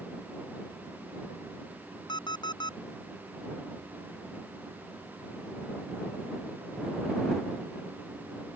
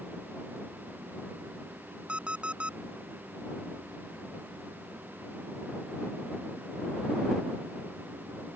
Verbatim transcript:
(no speech)